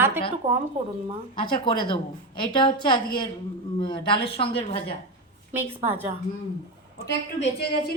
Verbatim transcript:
হাত একটু কম করুন মা। আচ্ছা করে দেবো। এটা হচ্ছে আজকের ডালের সঙ্গের ভাজা, মিক্স ভাজা। হুম ওটা একটু বেঁচে গেছিল।